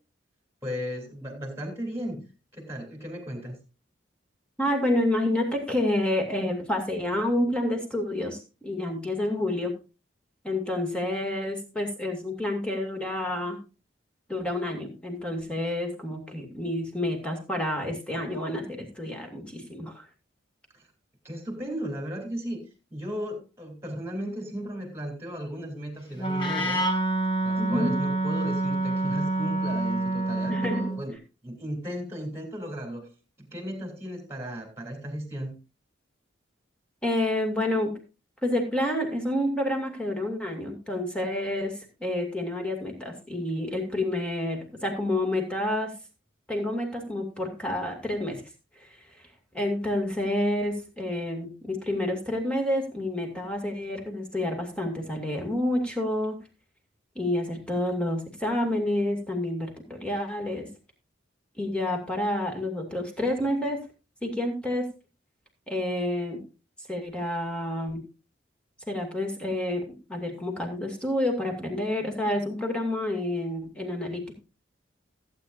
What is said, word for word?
Pues ba- bastante bien. ¿Qué tal? ¿Qué me cuentas? Ay, bueno, imagínate que eh, pasé a un plan de estudios y ya empieza en julio. Entonces, pues es un plan que dura, dura un año. Entonces, como que mis metas para este año van a ser estudiar muchísimo. Qué estupendo, la verdad que sí. Yo eh, personalmente siempre me planteo algunas metas el año nuevo, las cuales no puedo decirte que las cumpla en su totalidad, pero bueno, in- intento, intento lograrlo. ¿Qué metas tienes para, para esta gestión? Eh, bueno, pues el plan es un programa que dura un año, entonces eh, tiene varias metas y el primer, o sea, como metas, tengo metas como por cada tres meses. Entonces, eh, mis primeros tres meses, mi meta va a ser pues, estudiar bastante, o sea, leer mucho y hacer todos los exámenes, también ver tutoriales. Y ya para los otros tres meses siguientes, eh, será, será pues eh, hacer como casos de estudio para aprender, o sea, es un programa en, en analítica.